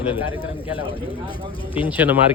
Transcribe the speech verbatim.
तीनशे न मार्क